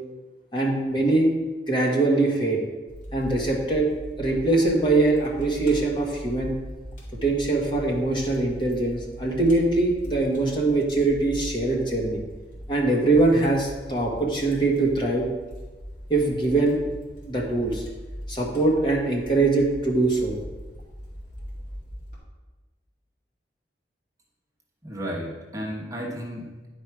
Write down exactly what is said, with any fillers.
and many gradually fade and recepted, replaced by an appreciation of human potential for emotional intelligence. Ultimately, the emotional maturity is shared journey, and everyone has the opportunity to thrive if given the tools, support, and encouraged to do so. Right. And I think